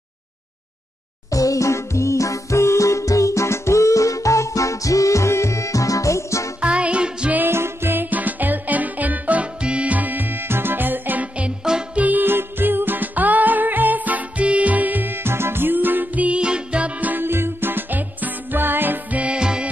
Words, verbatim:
A, B, C, D, E, F, G, H, I, J, K, L, M, N, O, P, L, M, N, O, P, Q, R, S, T, U, V, W, X, Y, Z.